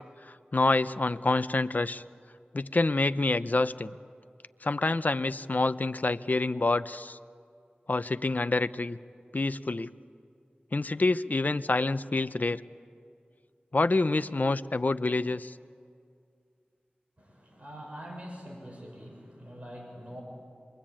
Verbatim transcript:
noise, and constant rush, which can make me exhausting. Sometimes I miss small things like hearing birds or sitting under a tree peacefully. In cities, even silence feels rare. What do you miss most about villages? Uh, I miss simplicity, you know, like no